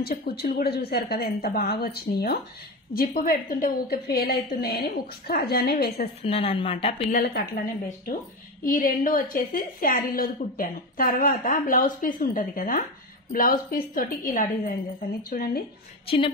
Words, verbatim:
మంచి కుచ్చులు కూడా చూసారు కదా ఎంత బాగా వచ్చినాయో. జిప్పు పెడుతుంటే ఊకే ఫెయిల్ అవుతున్నాయని ఉక్స్ కాజానే వేసేస్తున్నాను అనమాట. పిల్లలకి అట్లానే బెస్ట్. ఈ రెండు వచ్చేసి శారీలోది కుట్టాను. తర్వాత బ్లౌజ్ పీస్ ఉంటది కదా, బ్లౌజ్ పీస్ తోటి ఇలా డిజైన్ చేశాను. ఇది చూడండి, చిన్న